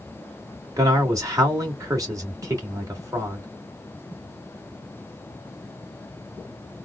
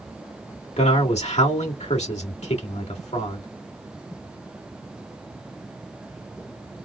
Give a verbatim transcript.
Gunnar was howling curses and kicking like a frog.